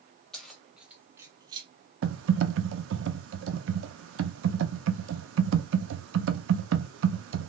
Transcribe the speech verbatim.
(no speech)